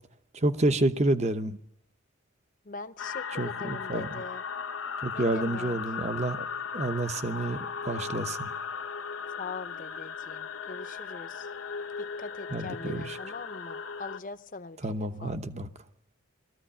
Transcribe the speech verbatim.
Çok teşekkür ederim. Ben teşekkür Çok ederim fa- dedi. çok Ne yardımcı oldun. demek? Allah Allah seni başlasın. Sağ ol dedeciğim. Görüşürüz. Dikkat et Hadi kendine, görüşürüz. tamam mı? Alacağız sana Tamam, vitamin. hadi bak.